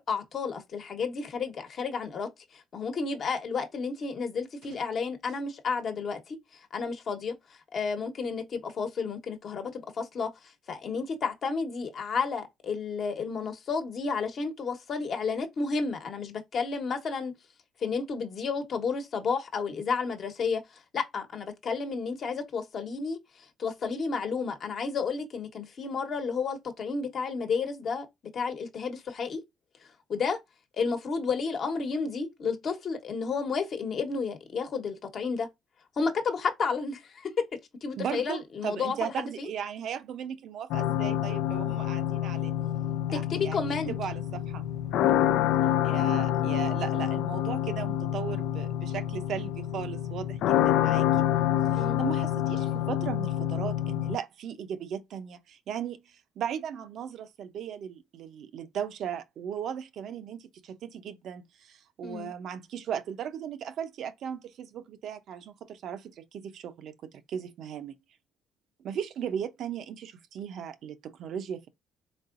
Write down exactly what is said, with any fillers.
أعطال، أصل الحاجات دي خارج خارج عن إرادتي، ما هو ممكن يبقى الوقت اللي أنتِ نزّلتِ فيه الإعلان أنا مش قاعدة دلوقتي، أنا مش فاضية، آآ ممكن النت يبقى فاصل، ممكن الكهربا تبقى فاصلة، فإن أنتِ تعتمدي على ال المنصات دي علشان توصّلي إعلانات مهمة، أنا مش باتكلم مثلًا في إن أنتم بتذيعوا طابور الصباح أو الإذاعة المدرسية، لأ، أنا باتكلم إن أنتِ عايزة توصّليني توصّلي لي معلومة، أنا عايزة أقول لِك إن كان في مرّة اللي هو التطعيم بتاع المدارس ده، بتاع الالتهاب السُحائي، وده المفروض ولي الأمر يمضي للطفل إن هو موافق إن ابنه ي ياخد التطعيم ده، هُم كتبوا حتى على ال أنتِ متخيلة برضه! طب الموضوع أنتِ وصل لحد هتاخدي فين؟ يعني هياخدوا منِّك الموافقة إزاي طيب لو هُم قاعدين عليه؟ أ تكتبي يعني يكتبوا comment. على الصفحة. يا يا لأ، لأ، الموضوع كده متطوّر ب بشكل سلبي خالص، واضح جدًا معاكِ. طب إمم. ما حسيتيش في فترة من الفترات إن لأ، في إيجابيات تانية؟ يعني بعيدًا عن النظرة السلبية لل لل للدوشة، وواضح كمان إن أنتِ بتتشتتي جدًا، إمم. وما عندكيش وقت لدرجة إنِّك قفلتِ account الفيسبوك بتاعِك علشان خاطر تعرفي تركّزي في شغلِك وتركّزي في مهامِك. ما فيش إيجابيات تانية أنتِ شُفتيها للتكنولوجيا في